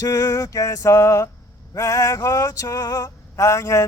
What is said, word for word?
주께서 왜 고초 당했